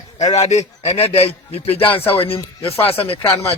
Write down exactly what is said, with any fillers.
erade ene dey mi pagya ansa wanim me fa asa me kra no ma